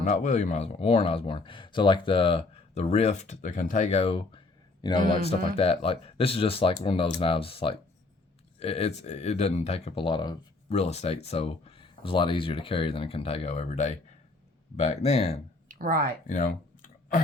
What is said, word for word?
not William Osborne, Warren Osborne. So like the the Rift, the Contago, you know, mm-hmm. like stuff like that. Like this is just like one of those knives. Like it, it's it doesn't take up a lot of real estate, so it was a lot easier to carry than a Contago every day back then. Right. You know.